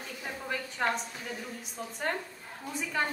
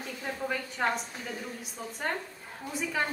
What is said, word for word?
těch rapových částí ve druhé sloce. Muzikant